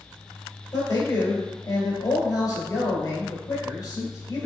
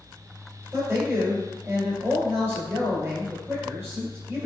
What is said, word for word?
But they do, and an old house of yellow wing, the Quakers, seem to give